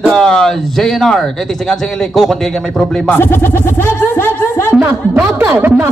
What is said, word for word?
Uh, J N R, kaya tisingan sa iliko kung di may problema.